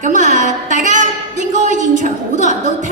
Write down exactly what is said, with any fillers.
咁啊，大家應該現場好多人都聽